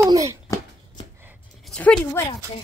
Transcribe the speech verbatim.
Oh man, it's pretty wet out there.